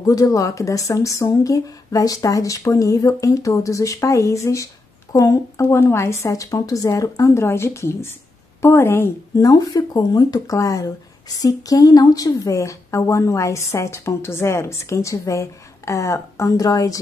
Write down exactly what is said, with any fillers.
Good Lock da Samsung vai estar disponível em todos os países com o One U I sete ponto zero Android quinze. Porém, não ficou muito claro se quem não tiver a One U I sete ponto zero, se quem tiver uh, Android